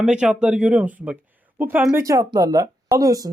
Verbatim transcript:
Pembe kağıtları görüyor musun? Bak. Bu pembe kağıtlarla alıyorsun.